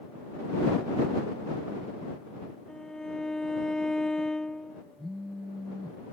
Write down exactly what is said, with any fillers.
(no speech)